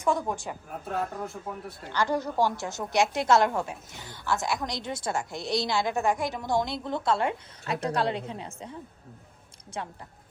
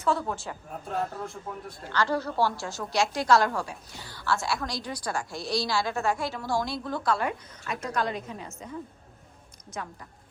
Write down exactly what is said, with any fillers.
কত পড়ছে? মাত্র আঠারোশো পঞ্চাশ টাকা। আঠারোশো পঞ্চাশ। ওকে, একটাই কালার হবে। আচ্ছা, এখন এই ড্রেসটা দেখাই, এই নায়রাটা দেখাই। এটার মধ্যে অনেকগুলো কালার, একটা কালার এখানে আছে। হ্যাঁ, জামটা